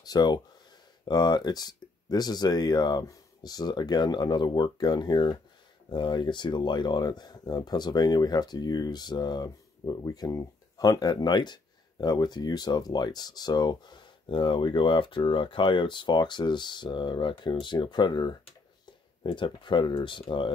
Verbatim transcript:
So uh, it's this is a uh, this is again another work gun here. Uh, you can see the light on it. Uh, in Pennsylvania, we have to use uh, we can hunt at night uh, with the use of lights. So uh, we go after uh, coyotes, foxes, uh, raccoons, you know, predator, any type of predators. Uh,